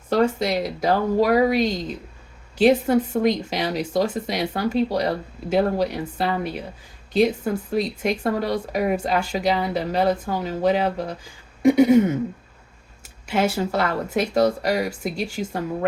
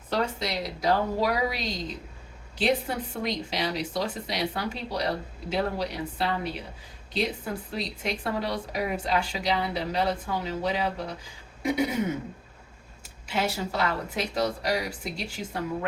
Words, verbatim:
Source said, don't worry. Get some sleep, family. Source is saying some people are dealing with insomnia. Get some sleep. Take some of those herbs, ashwagandha, melatonin, whatever. Passion flower. Take those herbs to get you some rest.